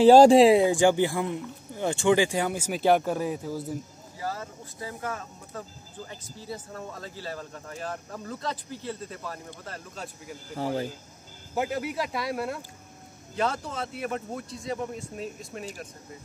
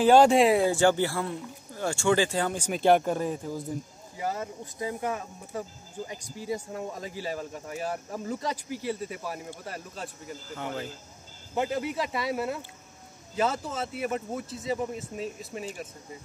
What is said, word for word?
याद है जब हम छोटे थे, हम इसमें क्या कर रहे थे उस दिन? यार उस टाइम का मतलब जो एक्सपीरियंस था ना वो अलग ही लेवल का था यार। हम लुका छिपी खेलते थे पानी में, पता है, लुका छिपी खेलते थे हाँ पानी में। बट अभी का टाइम है ना, याद तो आती है बट वो चीज़ें अब हम इसमें इसमें नहीं कर सकते।